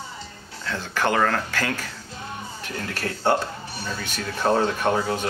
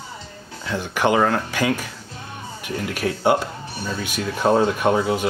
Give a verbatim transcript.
has a color on it, pink, to indicate up. Whenever you see the color, the color goes